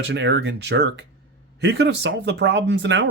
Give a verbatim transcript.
such an arrogant jerk. He could have solved the problems in hours.